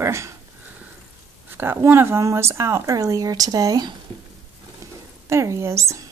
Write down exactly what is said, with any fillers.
I've got one of them was out earlier today. There he is.